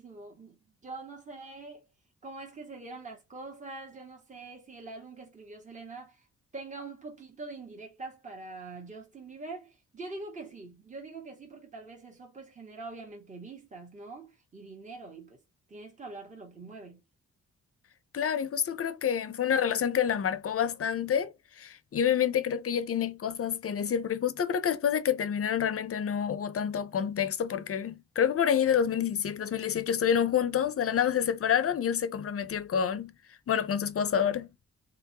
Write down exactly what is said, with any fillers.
Yo no sé cómo es que se dieron las cosas, yo no sé si el álbum que escribió Selena tenga un poquito de indirectas para Justin Bieber. Yo digo que sí, yo digo que sí porque tal vez eso pues genera obviamente vistas, ¿no? Y dinero y pues tienes que hablar de lo que mueve. Claro, y justo creo que fue una relación que la marcó bastante y obviamente creo que ella tiene cosas que decir, porque justo creo que después de que terminaron realmente no hubo tanto contexto, porque creo que por ahí de dos mil diecisiete, dos mil dieciocho estuvieron juntos, de la nada se separaron y él se comprometió con, bueno, con su esposa ahora.